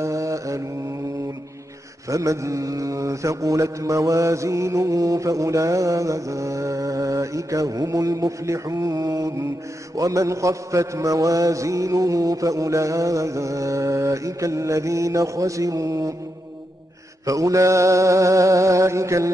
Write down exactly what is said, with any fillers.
فمن ثقلت موازينه فأولئك هم المفلحون ومن خفت موازينه فأولئك الذين خسروا فأولئك